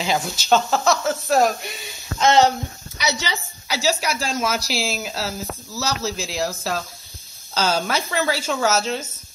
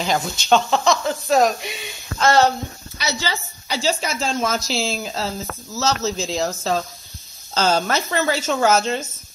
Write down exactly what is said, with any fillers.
have with y'all. So um, I just I just got done watching um, this lovely video. So uh, my friend Rachel Rogers